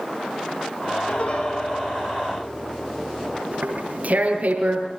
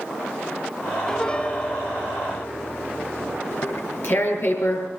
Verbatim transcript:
Tearing paper.